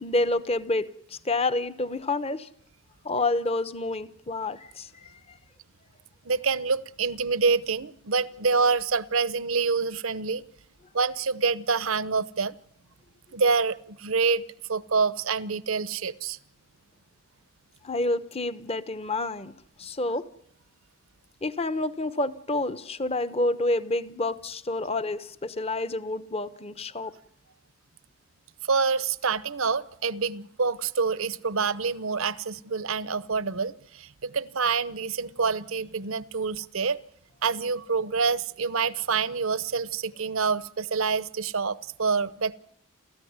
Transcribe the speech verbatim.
They look a bit scary, to be honest. All those moving parts. They can look intimidating, but they are surprisingly user friendly once you get the hang of them. They are great for curves and detailed shapes. I will keep that in mind. So, if I'm looking for tools, should I go to a big box store or a specialized woodworking shop? For starting out, a big box store is probably more accessible and affordable. You can find decent quality beginner tools there. As you progress, you might find yourself seeking out specialized shops for pet